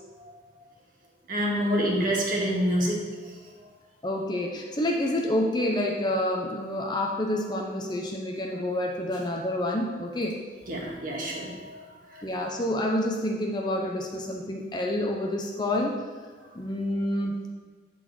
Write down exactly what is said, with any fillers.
I'm more interested in music. Okay, so like, is it okay? Like, um, uh, after this conversation, we can go ahead to the another one. Okay. Yeah, yeah, sure. Yeah. So I was just thinking about to discuss something else over this call. Mm,